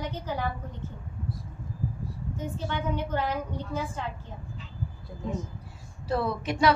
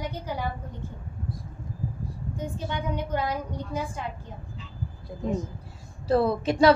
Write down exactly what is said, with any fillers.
के कलाम को लिखे। तो इसके बाद हमने कुरान लिखना स्टार्ट किया। तो कितना